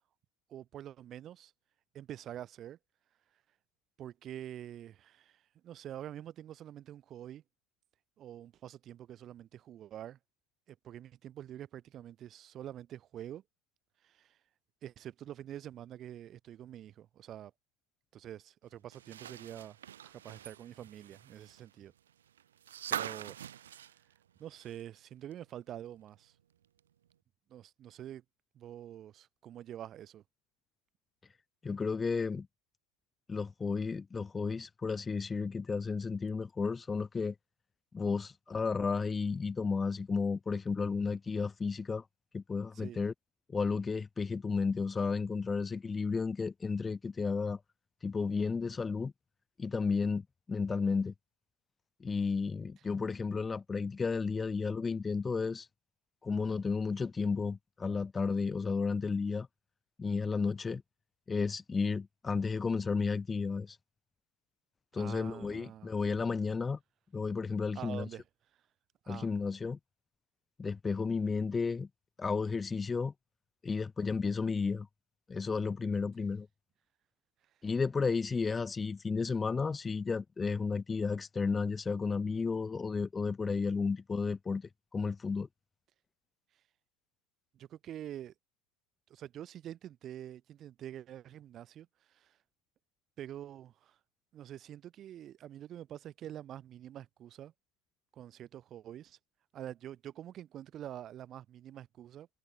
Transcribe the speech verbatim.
o por lo menos empezar a hacer, porque, no sé, ahora mismo tengo solamente un hobby o un pasatiempo que es solamente jugar, eh, porque en mis tiempos libres prácticamente solamente juego, excepto los fines de semana que estoy con mi hijo. O sea, entonces otro pasatiempo sería capaz de estar con mi familia en ese sentido. Pero, no sé, siento que me falta algo más. No, s- no sé vos cómo llevas eso. Yo creo que los hobbies, los hobbies, por así decir, que te hacen sentir mejor son los que vos agarrás y, y tomás, así como, por ejemplo, alguna actividad física que puedas Sí, meter o algo que despeje tu mente, o sea, encontrar ese equilibrio en que, entre que te haga tipo bien de salud y también mentalmente. Y yo, por ejemplo, en la práctica del día a día lo que intento es, como no tengo mucho tiempo a la tarde, o sea, durante el día ni a la noche, es ir antes de comenzar mis actividades. Entonces me voy, me Ah, voy a la mañana, me voy, por ejemplo, al ¿a gimnasio, dónde? al Ah, gimnasio, despejo mi mente, hago ejercicio y después ya empiezo mi día. Eso es lo primero, primero. Y de por ahí, si es así, fin de semana, sí, ya es una actividad externa, ya sea con amigos o de, o de por ahí algún tipo de deporte, como el fútbol. yo creo que, o sea, yo sí ya intenté, ya intenté ir al gimnasio, pero no sé, siento que a mí lo que me pasa es que es la más mínima excusa con ciertos hobbies. Ahora, yo, yo como que encuentro la, la más mínima excusa